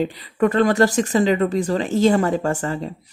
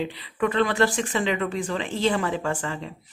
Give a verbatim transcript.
Total मतलब six hundred rupees हो रहे हैं, ये हमारे पास आ गए।